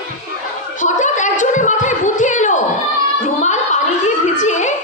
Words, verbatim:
হঠাৎ একজনের মাথায় বুদ্ধি এলো, রুমাল পানি দিয়ে ভিজিয়ে